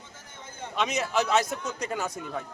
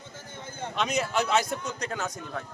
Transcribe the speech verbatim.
আমি আইসেফ করতে এখানে আসিনি ভাই।